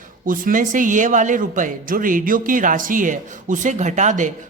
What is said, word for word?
उसमें से ये वाले रुपए जो रेडियो की राशि है उसे घटा दे